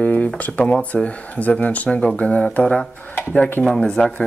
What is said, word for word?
przy pomocy zewnętrznego generatora, jaki mamy zakres